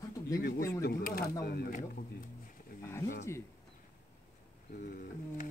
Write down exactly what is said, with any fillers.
냉기 때문에 물러서 안 나오는 거예요? 거기. 아니지. 그